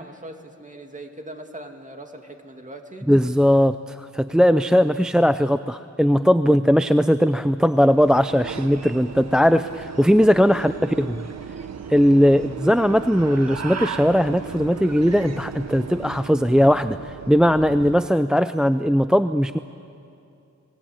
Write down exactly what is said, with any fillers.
مشروع استثماري زي كده مثلا راس الحكمة دلوقتي. بالظبط، فتلاقي مش ما فيش شارع فيه غطا، المطب وانت ماشي مثلا ترمي المطب على بعد عشرة عشرين متر، وانت انت عارف. وفي ميزه كمان حرقه فيهم، ال- الديزاين عامة والرسومات الشوارع هناك في دوماتي الجديدة، انت انت تبقى حافظها هي واحدة. بمعنى ان مثلا انت عارف ان عند المطب مش